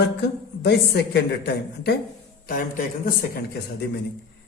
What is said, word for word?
Work by second time అంటే time taken the second case, అది meaning.